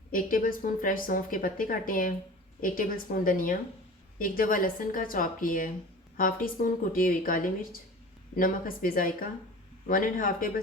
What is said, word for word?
एक tablespoon fresh सौंफ के पत्ते काटे हैं, एक टेबलस्पून धनिया, एक जवा लहसुन का चॉप किया है, हाफ टी स्पून कुटी हुई काली मिर्च, नमक हस्बे जायका, वन एंड हाफ टेबल